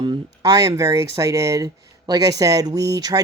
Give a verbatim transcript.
Um, I am very excited. Like I said, we tried